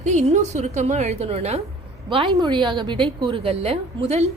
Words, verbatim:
இன்னும் சுருக்கமாக எழுதணும்னா வாய்மொழியாக விடை கூறுகளில் முதல்